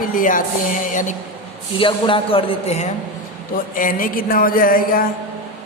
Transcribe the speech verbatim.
ले आते हैं यानी क्रिया गुणा कर देते हैं तो एन ए कितना हो जाएगा